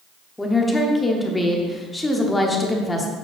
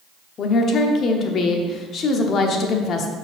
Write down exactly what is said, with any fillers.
When her turn came to read, she was obliged to confess